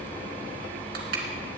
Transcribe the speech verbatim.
(no speech)